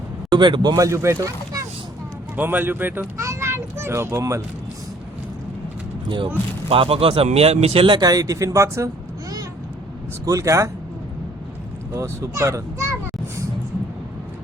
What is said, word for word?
చూపెట్టు బొమ్మలు చూపెట్టు బొమ్మలు చూపెట్టు బొమ్మలు పాప కోసం మీ మీ చెల్లెకా ఈ టిఫిన్ బాక్స్ స్కూల్కా ఓ సూపర్